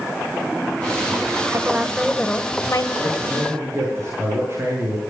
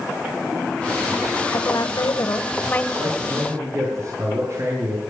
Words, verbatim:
Setelah itu baru main gitu.